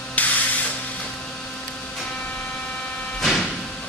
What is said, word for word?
(no speech)